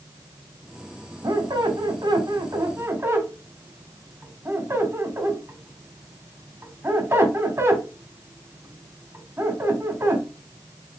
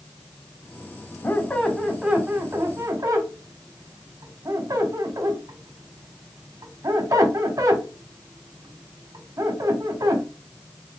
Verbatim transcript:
(no speech)